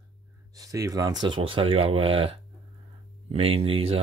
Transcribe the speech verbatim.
Steve Lantis will tell you how uh, mean these are.